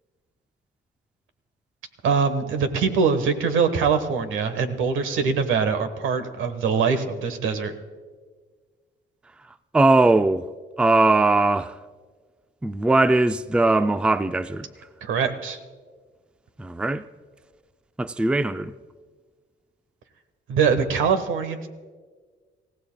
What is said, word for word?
Um, the people of Victorville, California, and Boulder City, Nevada, are part of the life of this desert. Oh, uh, what is the Mojave Desert? Correct. All right. Let's do eight hundred. The the Californian